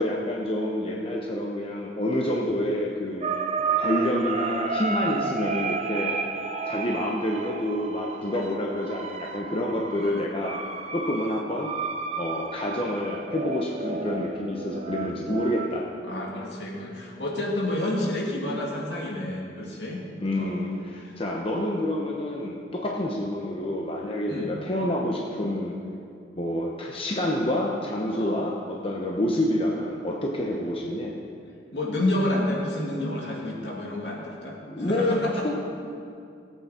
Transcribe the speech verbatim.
약간 좀 옛날처럼 그냥 어느 정도의 그 권력이나 힘만 있으면은 이렇게 자기 마음대로 해도 막 누가 뭐라 그러지 않는 약간 그런 것들을 내가 쪼끔은 한번 어 가정을 해 보고 싶은 그런 느낌이 있어서 그랬는지도 모르겠다. 아 그렇지. 그 어쨌든 뭐 현실에 기반한 상상이네. 그렇지? 어. 음. 자 너는 그러면은 똑같은 질문으로 만약에 네가 음. 태어나고 싶은 뭐 타 시간과 장소와 어떤 그런 모습이라면 어떻게 해 보고 싶니? 뭐 능력은 안 돼? 무슨 능력을 가지고 있다 뭐 이런 거 안 될까? 뭐 초